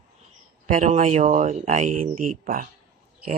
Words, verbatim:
Pero ngayon ay hindi pa.